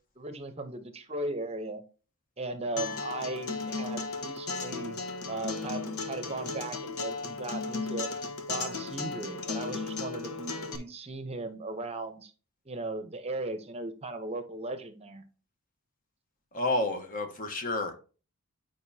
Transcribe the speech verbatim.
originally from the Detroit area, and um, I have recently uh, have kind of gone back and, and gotten into Bob Seger, and I was just wondering if you, if you'd seen him around, you know, the area, because I know he's kind of a local legend there. Oh, uh, for sure.